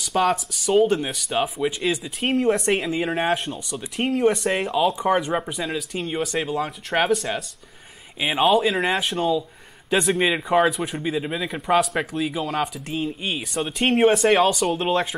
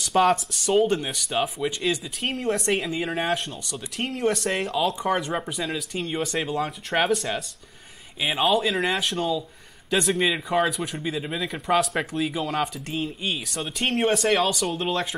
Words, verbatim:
spots sold in this stuff, which is the Team U S A and the International. So the Team U S A, all cards represented as Team U S A belong to Travis Hess, and all International designated cards, which would be the Dominican Prospect League, going off to Dean E. So the Team U S A, also a little extra